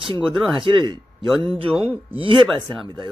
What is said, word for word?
친구들은 사실 연중 이 회 발생합니다.